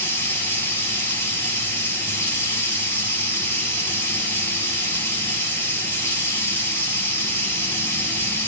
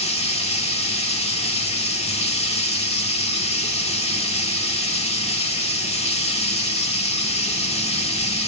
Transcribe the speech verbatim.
(no speech)